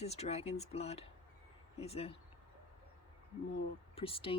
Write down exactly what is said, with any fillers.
This is Dragon's Blood. There's a more pristine